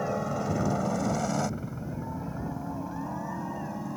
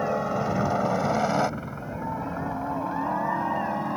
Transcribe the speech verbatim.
(no speech)